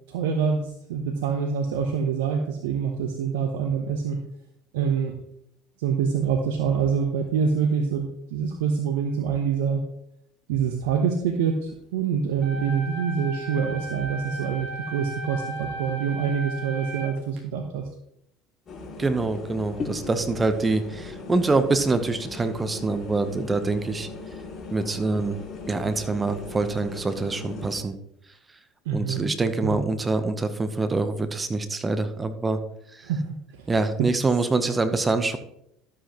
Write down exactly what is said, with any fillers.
teurer zu bezahlen ist, hast du ja auch schon gesagt, deswegen macht es Sinn, da vor allem beim Essen ähm, so ein bisschen drauf zu schauen. Also bei dir ist wirklich so dieses größte Problem zum einen dieser, dieses Tagesticket und ähm, eben diese Schuhe ausleihen. Das sind so eigentlich die größten Kostenfaktoren, die um einiges teurer sind, als du es gedacht hast. Genau, genau. Das, das sind halt die, und auch ein bisschen natürlich die Tankkosten, aber da denke ich, mit ähm, ja, ein, zweimal Volltank sollte das schon passen. Und ich denke mal, unter, unter fünfhundert Euro wird das nichts leider. Aber ja, nächstes Mal muss man sich das ein besser anschauen.